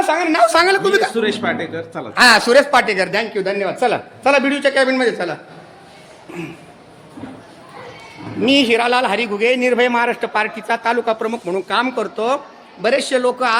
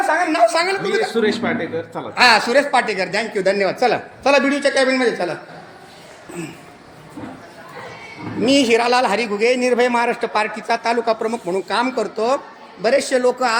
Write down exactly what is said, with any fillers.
सांगा नाव सांगायला कुठे सुरेश पाटेकर. चला हा सुरेश पाटेकर थँक्यू धन्यवाद. चला चला बीडूच्या कॅबिनमध्ये चला. मी हिरालाल हरी घुगे निर्भय महाराष्ट्र पार्टीचा तालुका प्रमुख म्हणून काम करतो. बरेचसे लोक